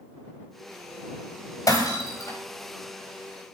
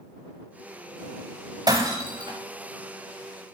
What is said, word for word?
(no speech)